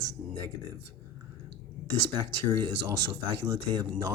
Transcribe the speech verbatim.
negative. This bacteria is also facultative, non